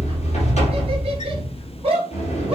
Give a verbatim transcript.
(no speech)